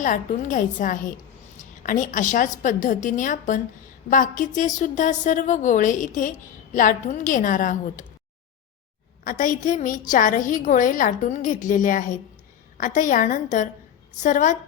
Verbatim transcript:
लाटून घ्यायचा आहे आणि अशाच पद्धतीने आपण बाकीचे सुद्धा सर्व गोळे इथे लाटून घेणार आहोत। आता इथे मी चारही गोळे लाटून घेतलेले आहेत। आता यानंतर सर्वात